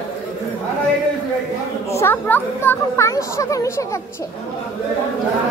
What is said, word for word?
সব রক্ত এখন পানির সাথে মিশে যাচ্ছে।